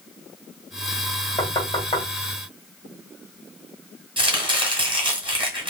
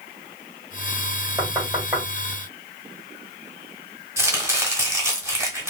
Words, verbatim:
(no speech)